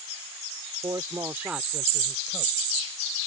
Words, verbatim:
Four small shots went through his coat.